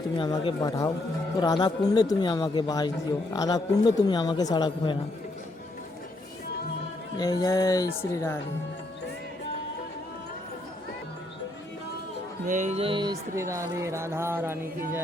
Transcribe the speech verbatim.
তুমি আমাকে পাঠাও, তো রাধা কুণ্ডে তুমি আমাকে বাস দিও, রাধা কুণ্ড তুমি আমাকে ছাড়া করে না। জয় জয় শ্রী রাধে, जय जय श्री राधे, राधा रानी की जय।